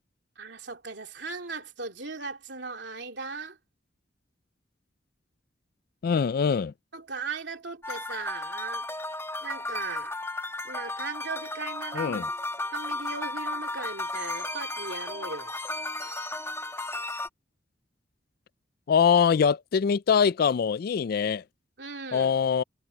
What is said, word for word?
あ、そっか、じゃあさんがつとじゅうがつの間うんうん。そっか、間取ってさ、なんか、まあ、誕生日会なり、ファミリーお披露目会みたいなパーティーやろうよ。ああ、やってみたいかも。いいね。うん。ああ。